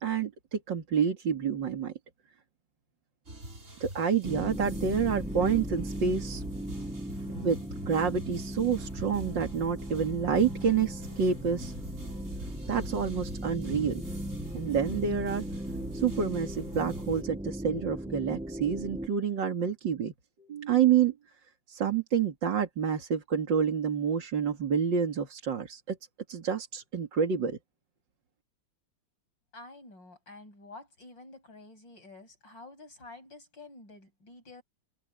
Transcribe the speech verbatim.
and they completely blew my mind. The idea that there are points in space with gravity so strong that not even light can escape us, that's almost unreal. And then there are supermassive black holes at the center of galaxies, including our Milky Way. I mean, something that massive controlling the motion of billions of stars. It's it's just incredible. I know, and what's even the crazy is how the scientists can de- detail